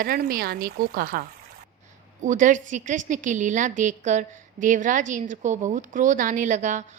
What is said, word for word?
शरण में आने को कहा। उधर श्री कृष्ण की लीला देखकर देवराज इंद्र को बहुत क्रोध आने लगा